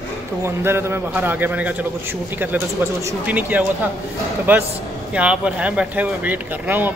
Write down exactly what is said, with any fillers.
तो वो अंदर है तो मैं बाहर आ गया। मैंने कहा चलो कुछ शूट ही कर लेता, सुबह से कुछ शूट ही नहीं किया हुआ था। तो बस यहाँ पर हैं बैठे हुए, वेट कर रहा हूँ